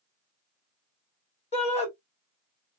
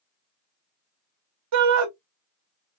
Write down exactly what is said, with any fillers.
(no speech)